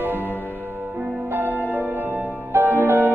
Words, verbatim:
(no speech)